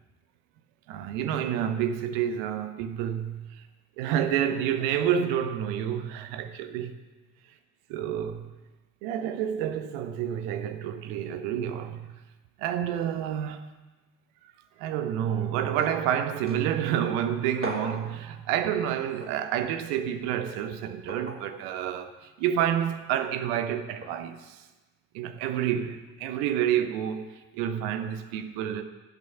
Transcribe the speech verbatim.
Uh, you know, in uh, big cities, uh, people, their your neighbors don't know you actually. So yeah, that is that is something which I can totally agree on. And uh, I don't know what what I find similar. One thing among, I don't know. I mean, I, I did say people are self-centered, but uh, you find this uninvited advice. You know, everywhere, everywhere you go, you'll find these people.